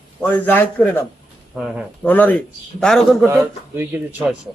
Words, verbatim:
ওই জাহেদ করে নাম হ্যাঁ হ্যাঁ ননারি তার ওজন কত দুই কেজি ছয়শো